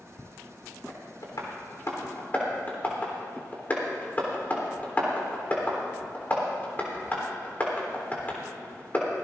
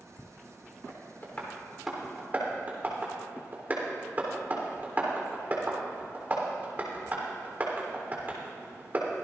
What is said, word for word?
(no speech)